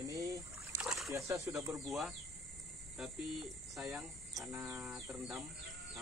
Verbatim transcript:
Ini biasa sudah berbuah, tapi sayang karena terendam